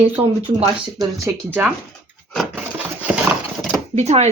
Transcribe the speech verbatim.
En son bütün başlıkları çekeceğim. Bir tane